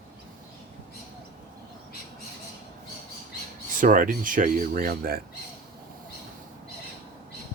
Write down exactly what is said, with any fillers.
Sorry, I didn't show you around that.